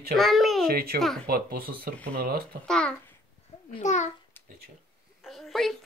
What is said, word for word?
Ce? Mami, și aici e da. ocupat. Poți să sări până la asta? Da. Da. De ce? Păi